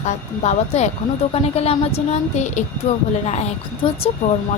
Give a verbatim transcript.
বাবা তো এখনও দোকানে গেলে আমার জন্য আনতে একটুও ভোলে না। এখন তো হচ্ছে বর